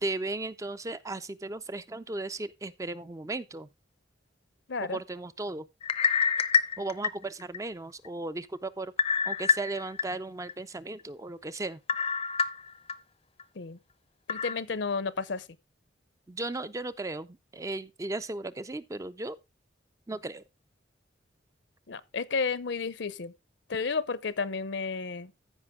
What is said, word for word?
deben entonces, así te lo ofrezcan, tú decir, esperemos un momento, o Claro. cortemos todo, o vamos a conversar menos, o disculpa por, aunque sea levantar un mal pensamiento, o lo que sea. Sí. Tristemente no, no pasa así. Yo no, yo no creo. Eh, ella asegura que sí, pero yo no creo. No, es que es muy difícil. Te lo digo porque también me,